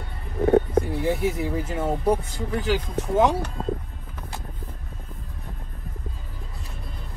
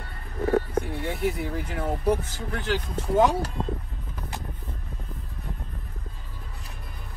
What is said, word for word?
So you go, here's the original book, originally from Toowong.